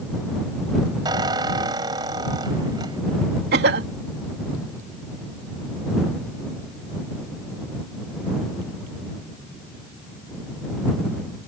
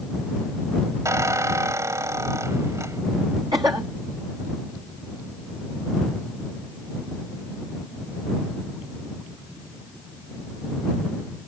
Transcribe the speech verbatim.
(no speech)